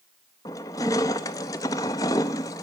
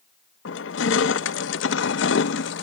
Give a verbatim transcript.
(no speech)